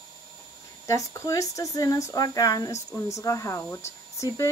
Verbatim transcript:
Das größte Sinnesorgan ist unsere Haut. Sie bildet